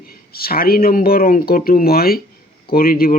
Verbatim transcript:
চাৰি নম্বৰ অংকটো মই কৰি দিব